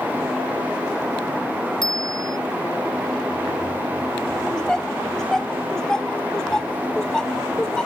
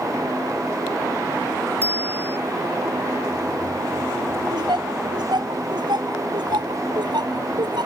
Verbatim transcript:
(no speech)